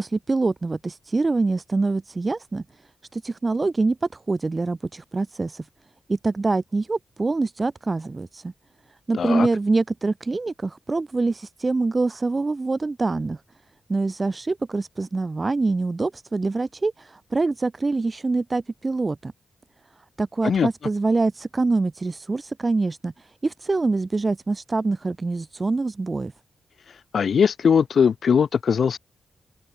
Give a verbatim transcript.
После пилотного тестирования становится ясно, что технология не подходит для рабочих процессов, и тогда от нее полностью отказываются. Например, Так. в некоторых клиниках пробовали системы голосового ввода данных, но из-за ошибок распознавания и неудобства для врачей проект закрыли еще на этапе пилота. Такой отказ Понятно. позволяет сэкономить ресурсы, конечно, и в целом избежать масштабных организационных сбоев. А если вот э, пилот оказался